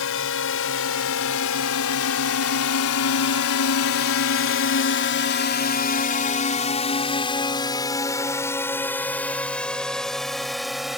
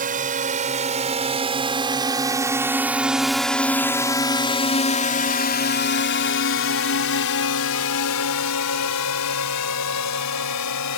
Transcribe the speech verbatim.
(no speech)